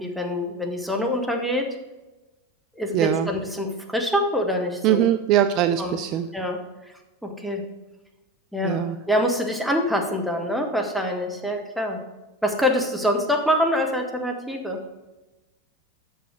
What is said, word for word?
Wie wenn wenn die Sonne untergeht? Ist wird's dann Ja. 'n bisschen frischer oder nicht so? Mhm. Ja, kleines Oh, bisschen. ja, okay. Ja. Ja. Ja, musst du dich anpassen dann, ne, wahrscheinlich, ja klar. Was könntest du sonst noch machen als Alternative?